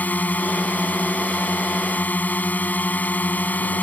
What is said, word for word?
(no speech)